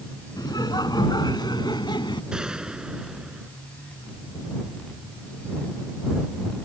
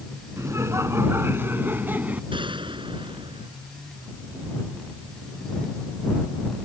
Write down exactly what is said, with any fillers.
(no speech)